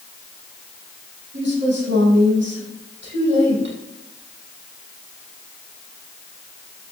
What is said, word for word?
Useless longings, too late.